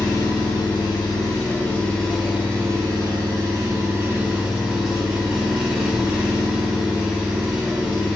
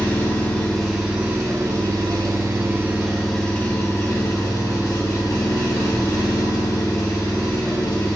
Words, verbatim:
(no speech)